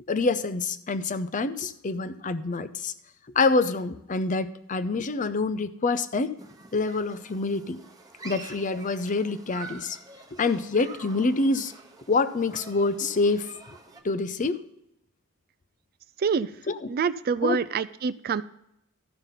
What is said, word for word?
reascends, and sometimes even admits. I was wrong, and that admission alone requires a level of humility that free advice rarely carries. And yet, humility is what makes words safe to receive. Safe. That's the word I keep coming